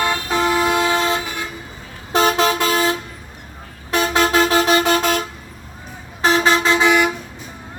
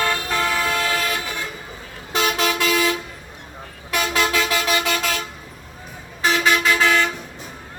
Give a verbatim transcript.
(no speech)